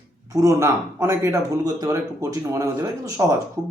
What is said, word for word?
পুরো নাম। অনেকে এটা ভুল করতে পারে, একটু কঠিন মনে হতে পারে, কিন্তু সহজ, খুব